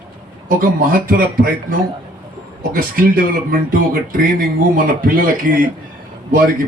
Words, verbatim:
ఒక మహత్తర ప్రయత్నం, ఒక స్కిల్ డెవలప్మెంట్, ఒక ట్రైనింగ్ మన పిల్లలకి వారికి